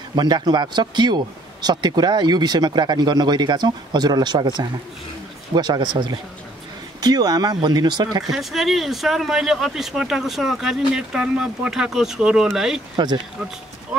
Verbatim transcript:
भनिराख्नु भएको छ के हो सत्य कुरा यो विषयमा कुराकानी गर्न गइरहेका छौँ हजुरहरूलाई स्वागत छ आमा बुवा स्वागत छ हजुरलाई के हो आमा भनिदिनुहोस् त ठ्याक्कै खास गरी सर मैले अफिसबाटको सहकारी नेकटारमा पठाएको छोरोलाई हजुर